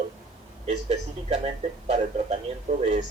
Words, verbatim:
específicamente para el tratamiento de